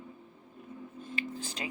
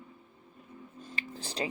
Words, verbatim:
to stay